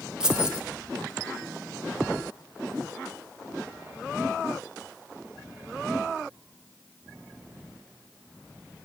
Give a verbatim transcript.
(no speech)